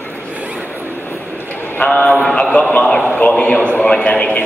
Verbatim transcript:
Um, I've got Mark got me, I was a mechanic.